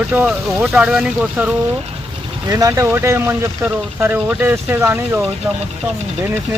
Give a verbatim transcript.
Vote vote అడగడానికి వస్తారు, ఏంటంటే ఓటేయమని చెప్తారు. సరే ఓటేస్తే కానీ ఇట్లా మొత్తం బెనిఫిట్